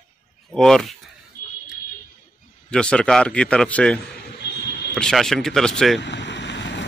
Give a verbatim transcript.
और जो सरकार की तरफ से, प्रशासन की तरफ से